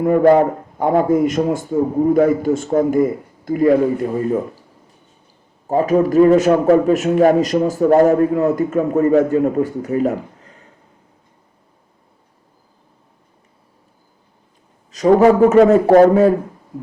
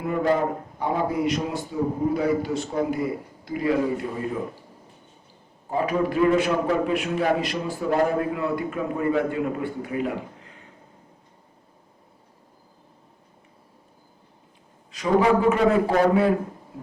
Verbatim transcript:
পুনর্বার আমাকে এই সমস্ত গুরুদায়িত্ব স্কন্ধে তুলিয়া লইতে হইল। কঠোর দৃঢ় সংকল্পের সঙ্গে আমি সমস্ত বাধা বিঘ্ন অতিক্রম করিবার জন্য প্রস্তুত হইলাম। সৌভাগ্যক্রমে কর্মের